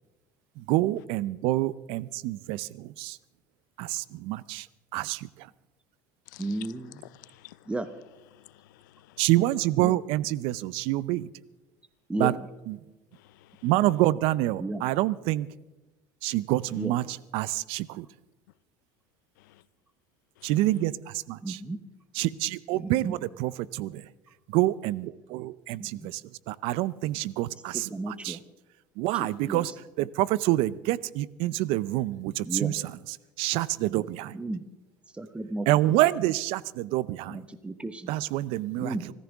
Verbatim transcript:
Go and borrow empty vessels as much as you can. Mm. Yeah. She went to borrow empty vessels. She obeyed. Yeah. But man of God, Daniel, yeah. I don't think she got yeah. much as she could. She didn't get as much. Mm-hmm. She, she obeyed what the prophet told her. Go and borrow empty vessels. But I don't think she got as much. Yeah. Why? Because yeah. the prophet told her, get into the room with your two yeah. sons. Shut the door behind. Mm. And when they shut the door behind, that's when the miracle